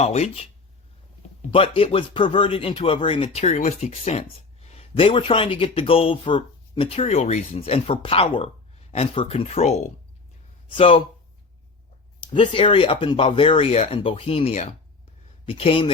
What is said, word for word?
knowledge, but it was perverted into a very materialistic sense. They were trying to get the gold for material reasons and for power and for control. So this area up in Bavaria and Bohemia became